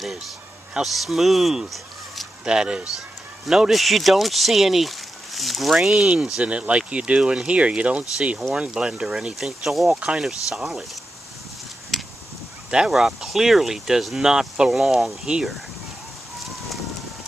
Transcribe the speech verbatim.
is. How smooth that is. Notice you don't see any grains in it like you do in here. You don't see hornblende or anything. It's all kind of solid. That rock clearly does not belong here.